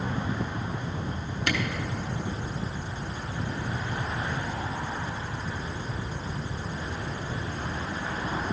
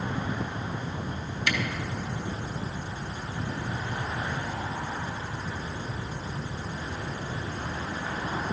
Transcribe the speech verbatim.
(no speech)